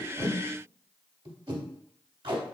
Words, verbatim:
(no speech)